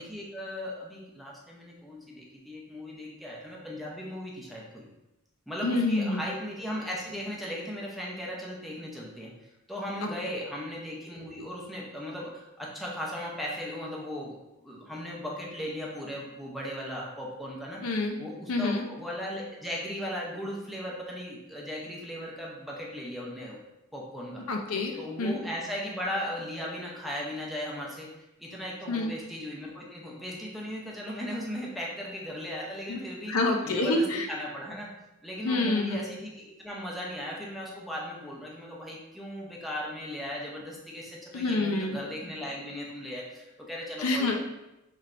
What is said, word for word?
देखिए एक अ, अभी लास्ट टाइम मैंने कौन-सी देखी थी, एक मूवी देख के आया था मैं, पंजाबी मूवी थी शायद कोई। मतलब हुँ, उसकी हुँ, हुँ। हाइप नहीं थी, हम ऐसे देखने चले गए थे, मेरा फ्रेंड कह रहा चल देखने चलते हैं। तो हम ओके। गए, हमने देखी मूवी और उसने अ, मतलब अच्छा खासा वहाँ पैसे मतलब वो अ, हमने बकेट ले लिया पूरे वो बड़े वाला पॉपकॉर्न का ना, हुँ। वो हुँ, उसका हुँ। वाला ल जैगरी वाला गुड़ फ्लेवर पता नहीं अ, जैगरी फ्लेवर का बकेट ले लिया उन्होंने पॉपकॉर्न का। ओके। तो हुँ। वो ऐसा है कि बड़ा अ, लिया भी ना, खाया भी ना जाए हमारे से, इतना एक तो वो हुँ। वेस्टेज हुई, मेरे को इतनी वो वेस्टेज तो नहीं हुई कि चलो मैंने उसमें पैक करके घर ले आया था, लेकिन फिर भी हाँ, ओके। ज़बरदस्ती खाना पड़ा, है ना? लेकिन वो मूवी हुँ। ऐसी थी कि इतना मज़ा नहीं आया, फिर मैं उसको बाद में बोल रहा कि मैं कहा भाई क्यों बेकार में ले आया ज़बरदस्ती के, इससे अच्छा तो ये मूवी तो घर हुँ। देखने लायक भी नहीं है, तुम ले आए। तो कह रहे चलो कोई नहीं।